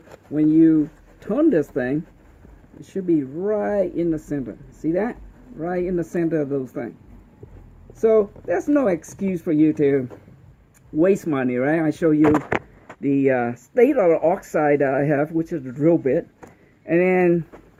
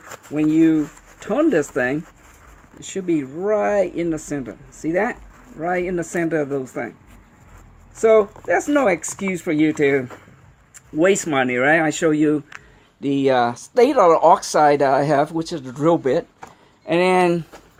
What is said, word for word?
when you turn this thing, it should be right in the center. See that? Right in the center of those things. So there's no excuse for you to waste money, right? I show you the uh, state-of-the-art oxide that I have, which is the drill bit. And then